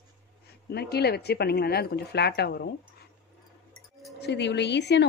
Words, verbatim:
இந்த மாதிரி கீழே வச்சே பண்ணிங்கன்னா அது கொஞ்சம் ஃப்ளாட்டாக வரும். ஸோ இது இவ்வளோ ஈஸியான